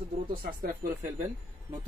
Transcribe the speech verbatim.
দ্রুত সাবস্ক্রাইব করে ফেলবেন।